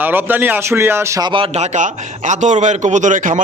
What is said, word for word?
রপ্তানি আশুলিয়া, সাভার, ঢাকা আতর ভাইয়ের কবুতরের খামার